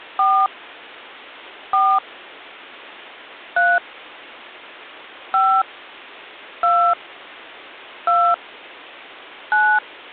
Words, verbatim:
(no speech)